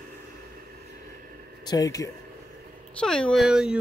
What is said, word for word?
Take it. So anyway, you